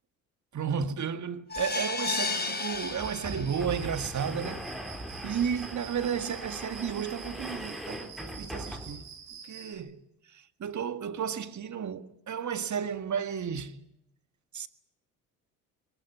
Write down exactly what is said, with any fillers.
Pronto, eu- eu- é, é uma série que, tipo, é uma série boa, engraçada, né? E, na verdade, essa- a série de hoje tá muito, tá muito difícil de assistir. Porque eu tô, eu tô assistindo, é uma série mais.